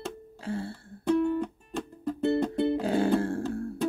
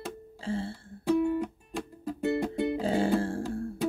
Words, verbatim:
and and